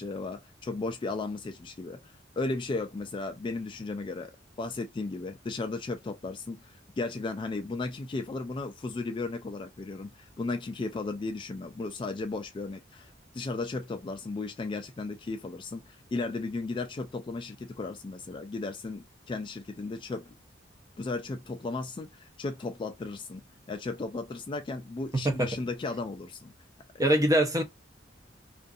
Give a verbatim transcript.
acaba? Çok boş bir alan mı seçmiş gibi. Öyle bir şey yok mesela benim düşünceme göre. Bahsettiğim gibi dışarıda çöp toplarsın. Gerçekten hani bundan kim keyif alır? Bunu fuzuli bir örnek olarak veriyorum. Bundan kim keyif alır diye düşünme. Bu sadece boş bir örnek. Dışarıda çöp toplarsın. Bu işten gerçekten de keyif alırsın. İleride bir gün gider çöp toplama şirketi kurarsın mesela. Gidersin kendi şirketinde çöp bu sefer çöp toplamazsın. Çöp toplattırırsın. Yani çöp toplattırırsın derken bu işin başındaki adam olursun. Ya da gidersin